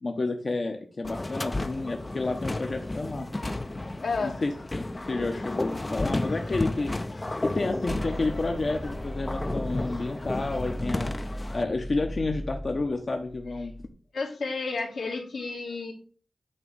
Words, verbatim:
uma coisa que é, que é bacana, assim, é porque lá tem um projeto da massa. É. Não sei se você já chegou a falar, mas é aquele que, que tem, assim, tem aquele projeto de preservação ambiental, aí tem a, a, os filhotinhos de tartaruga, sabe, que vão... Eu sei, aquele que